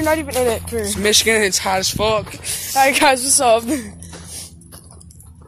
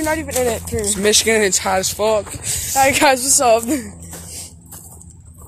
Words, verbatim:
Not even in it, too. It's Michigan and it's hot as fuck. Alright guys, what's up?